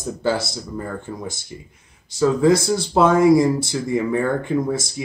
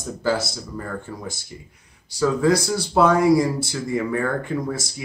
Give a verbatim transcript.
the best of American whiskey. So this is buying into the American whiskey